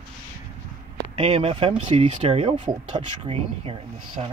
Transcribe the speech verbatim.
A M F M C D stereo, full touchscreen here in the center.